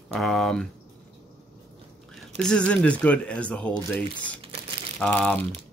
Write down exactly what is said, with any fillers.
Um, this isn't as good as the whole dates. Um,